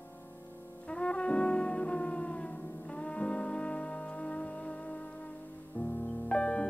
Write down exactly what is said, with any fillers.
(no speech)